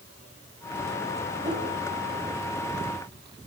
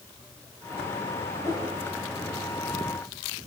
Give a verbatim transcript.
(no speech)